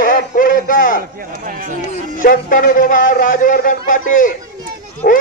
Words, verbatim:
Kolekar, Shantanu Kumar, Rajvardhan Patil